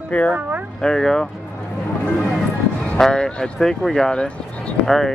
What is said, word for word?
Here. There you go. Alright, I think we got it. Alright.